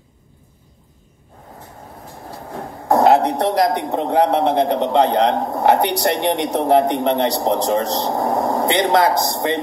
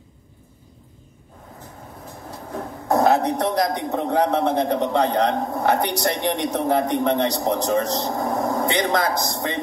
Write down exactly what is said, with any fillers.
At itong ating programa, mga kababayan, atid sa inyo nitong ating mga sponsors. Fairmax, Fairmax.